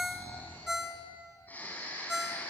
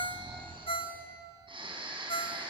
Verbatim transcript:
(no speech)